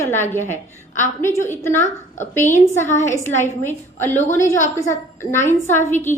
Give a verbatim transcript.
चला गया है, आपने जो इतना पेन सहा है इस लाइफ में और लोगों ने जो आपके साथ नाइंसाफी की